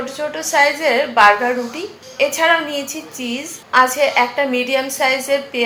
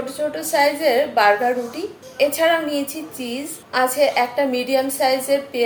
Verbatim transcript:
ছোট ছোট সাইজের বার্গার রুটি, এছাড়াও নিয়েছি চিজ, আছে একটা মিডিয়াম সাইজের